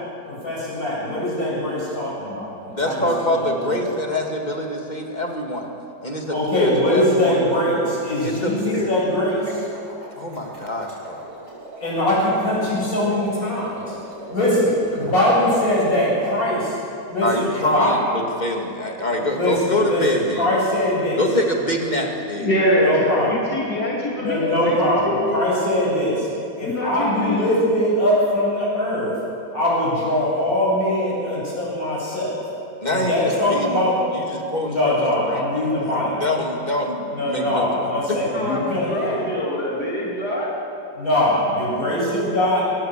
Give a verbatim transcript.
Professor Matt, what is that verse talking about? That's talking about the grace that has the ability to save everyone. And it's the okay, what is that grace? Is Jesus that grace? Oh my gosh. And I can cut you so many times. Listen, the Bible says that Christ. Listen, are you trying but failing? All right, go, listen, go, go to bed, man. Christ said this. Go take a big nap, man. Yeah, no problem. No, no problem. Christ said this. If I be lifted up from the earth, I will draw all men unto myself. Now you talking about you just quote John John. I'm reading the Bible. That was that was no, make no. I'm saying no. The grace of God.